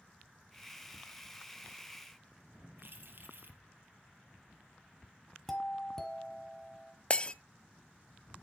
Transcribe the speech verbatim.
(no speech)